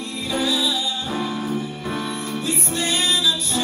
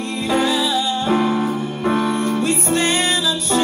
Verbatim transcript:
(no speech)